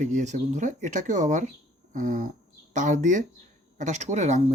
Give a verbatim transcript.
গিয়েছে বন্ধুরা। এটাকেও আবার তার দিয়ে অ্যাটাচ করে রাং